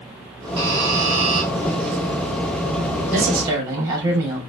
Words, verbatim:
Missus Sterling had her meal.